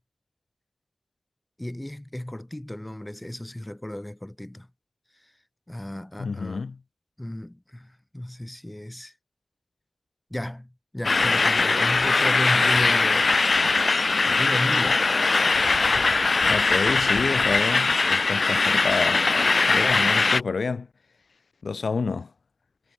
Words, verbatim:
Y, y es, es cortito el nombre, ese- eso sí recuerdo que es cortito. Ah, ah, ah, Ujú. mm, no sé si es. Ya, ya, ya lo tengo. Es- es- creo que es río, río Nilo. Ok, sí, está bien. Respuesta acertada. Bien, bien, súper bien. Dos a uno.